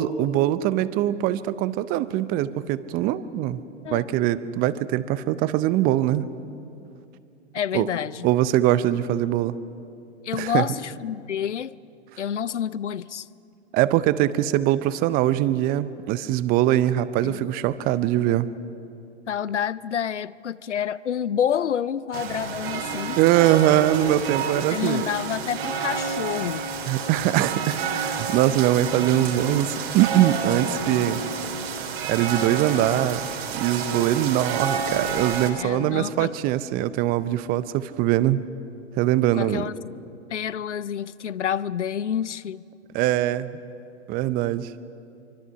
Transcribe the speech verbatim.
o bolo também tu pode estar contratando pra empresa, porque tu não, não vai querer, tu vai ter tempo pra estar fazendo bolo, né? É verdade. Ou, ou você gosta de fazer bolo? Eu gosto de fazer, eu não sou muito boa nisso. É porque tem que ser bolo profissional. Hoje em dia, esses bolos aí, rapaz, eu fico chocado de ver. Saudades da época que era um bolão quadradão assim. Aham, no meu tempo era assim. Eu mandava até pro cachorro. Nossa, minha mãe fazia uns bolos antes que era de dois andares. E os bolos enormes, cara. Eu lembro só das minhas fotinhas, assim. Eu tenho um álbum de fotos, eu fico vendo. Relembrando. Com aquelas pérolas que quebrava o dente. É, verdade.